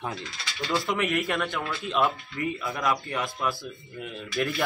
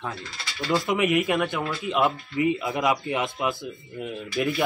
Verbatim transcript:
हाँ जी, तो दोस्तों मैं यही कहना चाहूँगा कि आप भी अगर आपके आसपास बेरी के